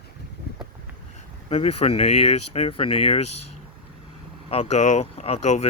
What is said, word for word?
Maybe for New Year's, maybe for New Year's, I'll go, I'll go visit.